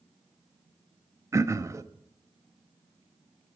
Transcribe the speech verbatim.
(no speech)